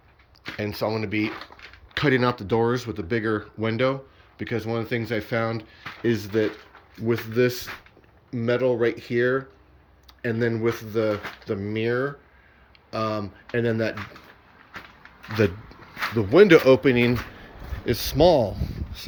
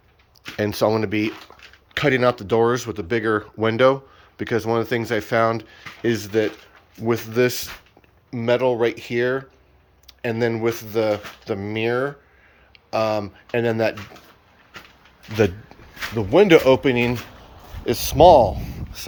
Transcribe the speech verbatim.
And so I'm going to be cutting out the doors with a bigger window, because one of the things I found is that with this metal right here, and then with the the mirror, um, and then that the the window opening is small.